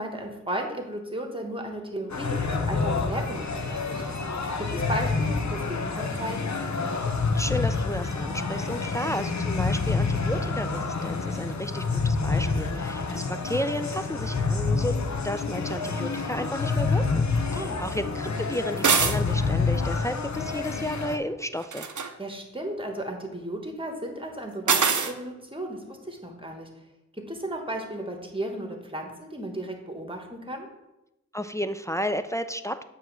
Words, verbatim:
Meinte ein Freund, Evolution sei nur eine Theorie, andere bewerten die aber gar nicht. Gibt es Beispiele, die das Gegenteil zeigen? Schön, dass du das ansprichst. Und klar, also zum Beispiel Antibiotikaresistenz ist ein richtig gutes Beispiel. Also Bakterien passen sich an, so dass manche Antibiotika einfach nicht mehr wirken. Auch jetzt Grippeviren, die verändern sich ständig. Deshalb gibt es jedes Jahr neue Impfstoffe. Ja, stimmt. Also Antibiotika sind also ein Beweis der Evolution. Das wusste ich noch gar nicht. Gibt es denn auch Beispiele bei Tieren oder Pflanzen, die man direkt beobachten kann? Auf jeden Fall, etwa jetzt Stadt